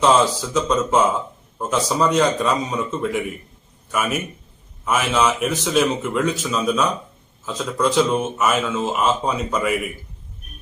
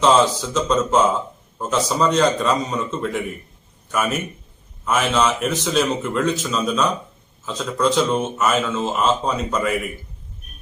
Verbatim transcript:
సిద్ధపరుప ఒక సమరయ గ్రామమునకు వెళ్ళిరి. కాని ఆయన యెరూషలేముకు వెళ్ళుచున్నందున అతడి ప్రజలు ఆయనను ఆహ్వానింపరైరి.